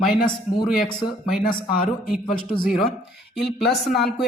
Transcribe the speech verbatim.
Minus ಮೂರು X minus ಆರು equals to zero. ಇಲ್ಲಿ ಪ್ಲಸ್ ನಾಲ್ಕು